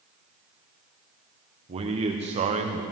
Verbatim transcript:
When he had signed